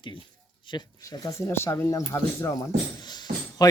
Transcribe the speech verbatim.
শেখ হাসিনার স্বামীর নাম হাফিজ রহমান।